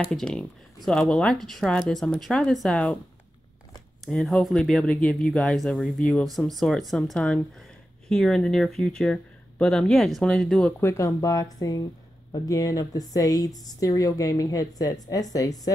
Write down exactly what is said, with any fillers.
packaging. So I would like to try this. I'm gonna try this out and hopefully be able to give you guys a review of some sort sometime here in the near future. But um yeah, just wanted to do a quick unboxing again of the Sage Stereo Gaming Headsets S A seven